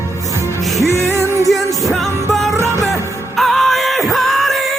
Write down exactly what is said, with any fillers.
흰 긴 찬바람에